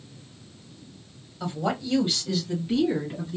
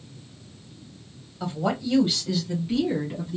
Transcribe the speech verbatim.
Of what use is the beard of